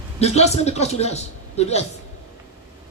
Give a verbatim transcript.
Did God send the curse to the earth? To the earth?